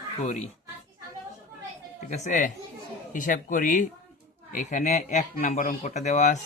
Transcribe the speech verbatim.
করি। ঠিক আছে, হিসাব করি। এখানে এক নাম্বার অঙ্কটা দেওয়া আছে।